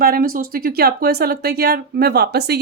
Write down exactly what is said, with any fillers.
बारे में सोचते, क्योंकि आपको ऐसा लगता है कि यार मैं वापस से